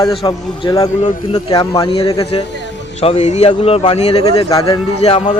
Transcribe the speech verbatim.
সব জেলাগুলোর কিন্তু ক্যাম্প বানিয়ে রেখেছে, সব এরিয়াগুলো বানিয়ে রেখেছে। গাজনডিজে আমাদের